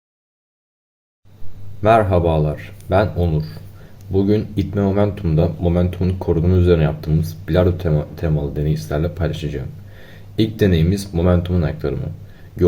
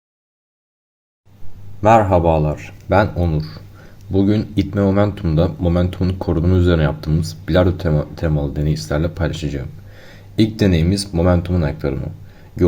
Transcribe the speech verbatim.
Merhabalar, ben Onur. Bugün İtme Momentum'da momentumun korunumu üzerine yaptığımız bilardo tema, temalı deney sizlerle paylaşacağım. İlk deneyimiz momentumun aktarımı.